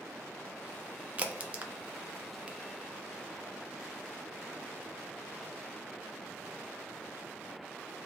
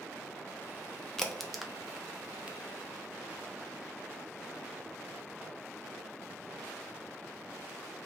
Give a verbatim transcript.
(no speech)